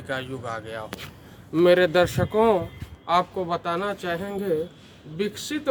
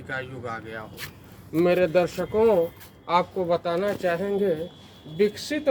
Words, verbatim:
का युग आ गया हो। मेरे दर्शकों, आपको बताना चाहेंगे विकसित